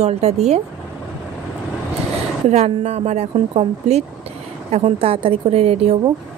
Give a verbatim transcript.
জলটা দিয়ে রান্না আমার এখন কমপ্লিট। এখন তাড়াতাড়ি করে রেডি হব।